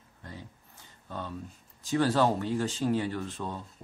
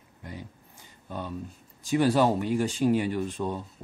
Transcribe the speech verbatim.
right? 嗯，基本上我们一个信念就是说。